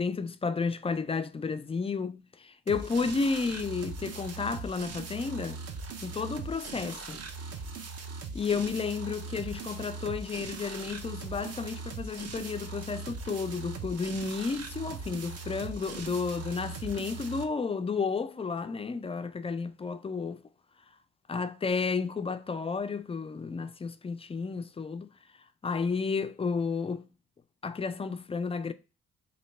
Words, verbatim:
dentro dos padrões de qualidade do Brasil. Eu pude ter contato lá na fazenda com todo o processo. E eu me lembro que a gente contratou engenheiro de alimentos basicamente para fazer a auditoria do processo todo, do, do início ao fim, do frango, do, do, do nascimento do, do ovo lá, né? Da hora que a galinha bota o ovo, até incubatório, que nasciam os pintinhos, tudo. Aí o, a criação do frango na granja.